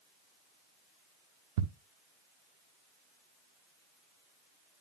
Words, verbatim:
(no speech)